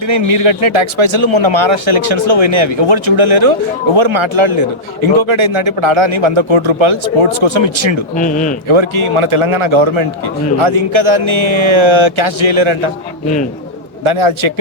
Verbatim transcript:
మీరు కట్టిన ట్యాక్స్ పైసలు మొన్న మహారాష్ట్ర ఎలక్షన్స్ లో పోయినాయి. అవి ఎవరు చూడలేరు, ఎవరు మాట్లాడలేరు. ఇంకొకటి ఏంటంటే ఇప్పుడు అడాని వంద కోటి రూపాయలు స్పోర్ట్స్ కోసం ఇచ్చిండు ఎవరికి, మన తెలంగాణ గవర్నమెంట్ కి. అది ఇంకా దాన్ని క్యాష్ చేయలేరంట, దాన్ని అది చెక్